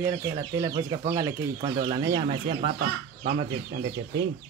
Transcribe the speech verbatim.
Quiero que la tele pues que póngale que cuando la niña me decían papá, vamos donde Tiotín.